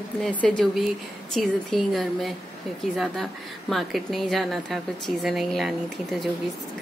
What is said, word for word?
ऐसे जो भी चीजें थी घर में, क्योंकि ज्यादा मार्केट नहीं जाना था, कुछ चीजें नहीं लानी थी, तो जो भी